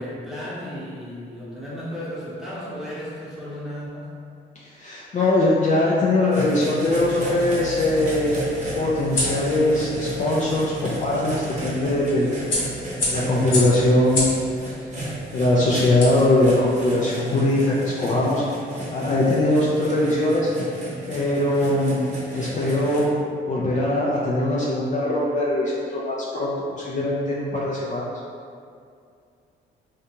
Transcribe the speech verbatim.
el plan y, y obtener mejores resultados o era esto solo nada más? No, ya, ya he tenido realizó de otros eh, potenciales sponsors o partners, depende de la configuración de la sociedad o de la configuración jurídica que escojamos. Ah, he tenido otras revisiones, pero espero volver a, a tener una segunda ronda de revisiones lo más pronto, posiblemente en un par de semanas.